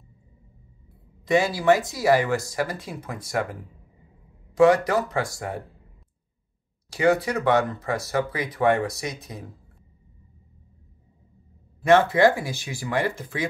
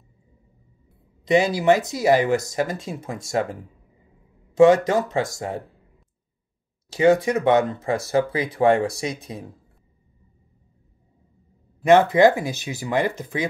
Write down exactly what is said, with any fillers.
then you might see i O S seventeen point seven, but don't press that. Go to the bottom and press Upgrade to i O S eighteen. Now if you're having issues, you might have to free up